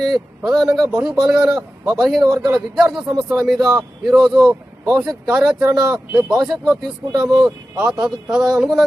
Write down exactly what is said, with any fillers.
ప్రధానంగా బడుగు బలగాన బలహీన వర్గాల విద్యార్థుల సమస్యల మీద ఈ రోజు భవిష్యత్ కార్యాచరణ మేము భవిష్యత్తులో తీసుకుంటాము. ఆ తదనుగుణంగా